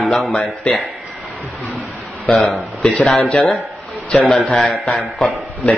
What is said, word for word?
น้องมันเตะเออติดชะดามจังอ่ะจังมันทาตามกฎเด็ก